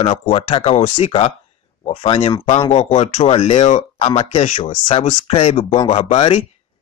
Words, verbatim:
na kuwataka wahusika wafanye mpango wa kuwatoa leo ama kesho. Subscribe Bongo Habari